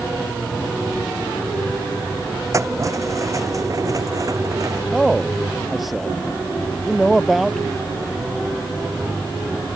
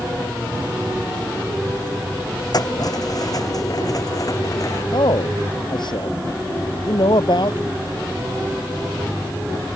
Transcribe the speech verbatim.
Oh, I said, you know about